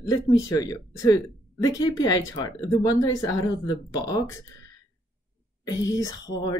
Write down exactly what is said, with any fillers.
Let me show you. So the K P I chart, the one that is out of the box, is hard